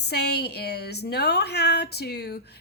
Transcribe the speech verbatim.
saying is know how to